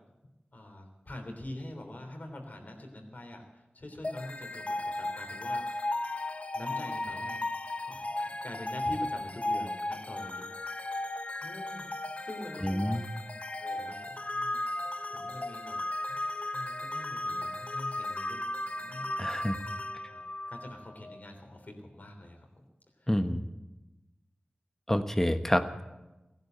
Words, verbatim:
อ่า ผ่านไปทีให้แบบว่าให้มันผ่าน ๆ ณ จุดนั้นไปอะ ช่วย ๆ เขาให้มันจบ ๆ ไป แต่กลับกลายเป็นว่า น้ำใจในตอนแรก กลายเป็นหน้าที่ประจำในทุกเดือน ณ ตอนนี้ โอ้ ซึ่งมัน อืม เลยครับ ผมก็เลยมีแบบ เออ ก็น่าหงุดหงิดแบบค่อนข้างเซ็งในเรื่องของ อะฮะ การจำกัดขอบเขตในงานของออฟฟิศผมมากเลยอะครับผม อืม โอเคครับ